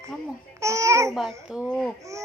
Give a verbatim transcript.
Kamu batuk-batuk.